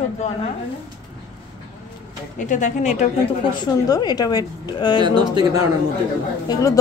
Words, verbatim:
এটা দেখেন, এটাও কিন্তু খুব সুন্দর। এটা দশ থেকে বারোর মধ্যে এগুলো